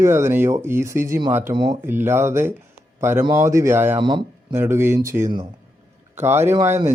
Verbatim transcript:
വേദനയോ E C G മാറ്റമോ ഇല്ലാതെ പരമാവധി വ്യായാമം നേടുകയും ചെയ്യുന്നു. കാര്യമായ